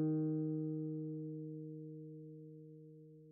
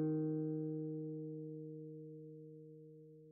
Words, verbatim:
(no speech)